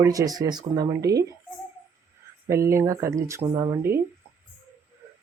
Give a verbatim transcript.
పొడి చేసి వేసుకుందామండి. మెల్లిగా కదిలించుకుందామండి.